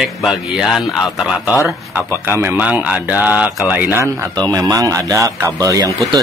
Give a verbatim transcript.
Cek bagian alternator, apakah memang ada kelainan atau memang ada kabel yang putus.